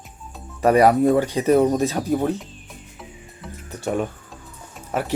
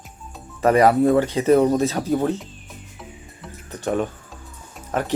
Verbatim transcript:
তাহলে আমিও এবার খেতে ওর মধ্যে ঝাঁপিয়ে পড়ি। তো চলো।